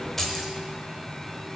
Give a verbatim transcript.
(no speech)